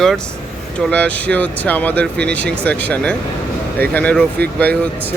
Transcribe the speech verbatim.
চলে আসছি হচ্ছে আমাদের ফিনিশিং সেকশনে। এখানে রফিক ভাই হচ্ছে